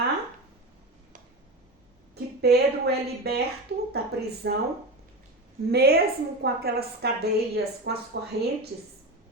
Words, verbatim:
que Pedro é liberto da prisão, mesmo com aquelas cadeias, com as correntes,